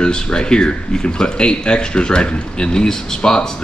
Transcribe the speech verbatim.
right here. You can put eight extras right in, in these spots